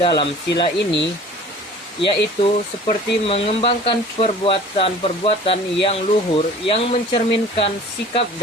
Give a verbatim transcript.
dalam sila ini, yaitu seperti mengembangkan perbuatan-perbuatan yang luhur yang mencerminkan sikap